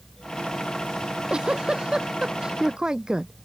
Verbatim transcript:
You're quite good.